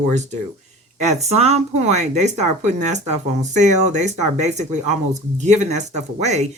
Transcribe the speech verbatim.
stores do. At some point, they start putting that stuff on sale. They start basically almost giving that stuff away